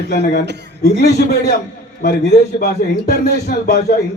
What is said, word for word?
ఎట్లైనా కానీ English medium మరి విదేశీ భాష ఇంటర్నేషనల్ భాష